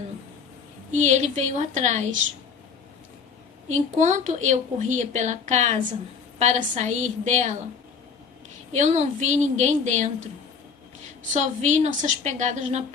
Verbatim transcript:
e ele veio atrás. Enquanto eu corria pela casa para sair dela, eu não vi ninguém dentro. Só vi nossas pegadas na